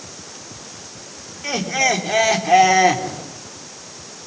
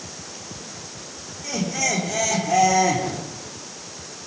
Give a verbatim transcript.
(no speech)